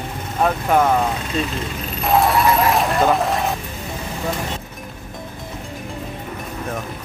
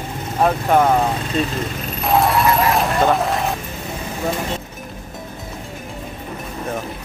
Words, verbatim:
Alka T V. Tara. Tara.